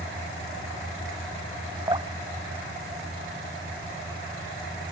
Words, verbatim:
(no speech)